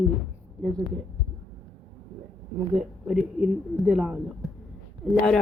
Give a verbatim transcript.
നമുക്ക് ഒരു ഇതിലാണല്ലോ എല്ലാവരും